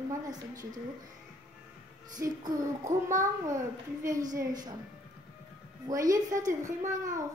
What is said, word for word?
Moi dans cette vidéo, c'est que comment euh, pulvériser un champ. Vous voyez, faites vraiment un